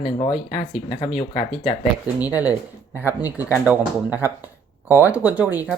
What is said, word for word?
หนึ่งร้อยห้าสิบนะครับมีโอกาสที่จะแตกคืนนี้ได้เลยนะครับนี่คือการเดาของผมนะครับขอให้ทุกคนโชคดีครับ